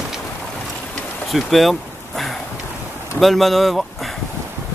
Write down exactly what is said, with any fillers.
Superbe. Belle manœuvre.